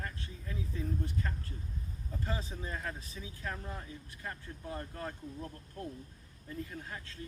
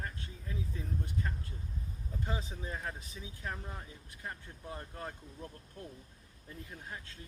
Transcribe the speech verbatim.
actually anything was captured. A person there had a cine camera. It was captured by a guy called Robert Paul, and you can actually